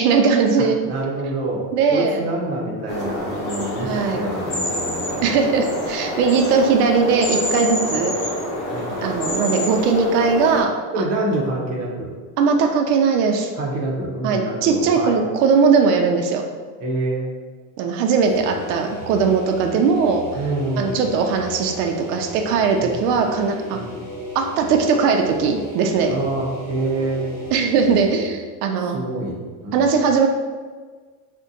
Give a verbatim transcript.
な感じあ、なるほど。こいつで、なんだみたいな感じにしはい。てしまう感じ。右と左でいっかいずつ、あの、なんで合計にかいが、あの、これ男女関係なく、あ、全く関係ないです。関係なく、うん、なはい。ちっちゃるほど。い子も、はい。子供でもやるんですよ。えあの、初めて会った子供とかでも、ー、うあの、ちょっん。とお話ししたりとかして帰るときは、かな、あ、会ったときと帰るときですね。ああ、えー、で、あの、すごい。うん。話し始め